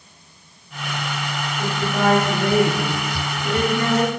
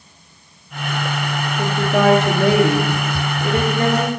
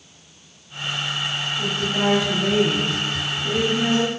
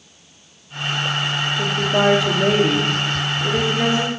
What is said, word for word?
With regard to ladies, it is no